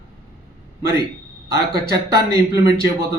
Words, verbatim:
మరి ఆ యొక్క చట్టాన్ని ఇంప్లిమెంట్ చేయబోతున్న